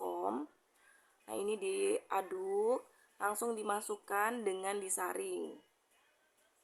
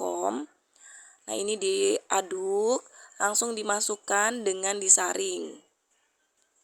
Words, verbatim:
com. Nah, ini diaduk, langsung dimasukkan dengan disaring.